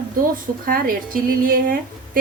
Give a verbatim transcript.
दो सूखा red chilli लिए हैं,